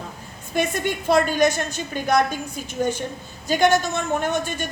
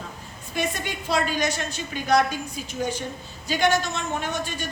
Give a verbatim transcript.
specific for relationship regarding situation, যেখানে তোমার মনে হচ্ছে যে